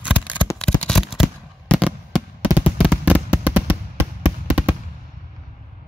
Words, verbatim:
(no speech)